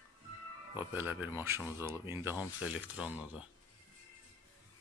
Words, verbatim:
Və belə bir maşınımız olub. İndi hamısı elektronludur.